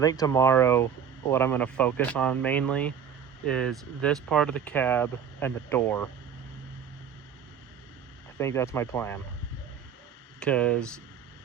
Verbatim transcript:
I think tomorrow what I'm going to focus on mainly is this part of the cab and the door. I think that's my plan, because